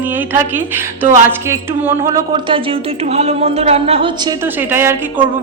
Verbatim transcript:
নিয়েই থাকি। তো আজকে একটু মন হলো করতে, আর যেহেতু একটু ভালো মন্দ রান্না হচ্ছে তো সেটাই আর কি করবো